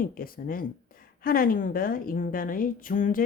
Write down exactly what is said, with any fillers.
하나님께서는 하나님과 인간의 중재